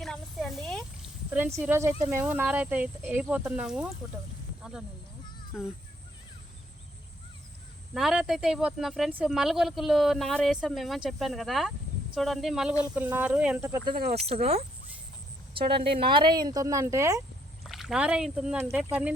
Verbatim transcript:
నమస్తే అండి ఫ్రెండ్స్, ఈరోజు అయితే మేము నారైతే అయిపోతున్నాము ఫోటో నారైతే అయితే అయిపోతున్నాం ఫ్రెండ్స్. మలగొలుకులు నారు వేసాం మేము అని చెప్పాను కదా. చూడండి మలగొలుకులు నారు ఎంత పెద్దదిగా వస్తుందో చూడండి. నారే ఇంత ఉందంటే నారే ఇంత ఉందంటే పన్నెండు